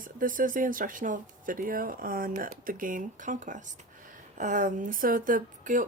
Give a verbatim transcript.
This is the instructional video on the game Conquest. Um, so the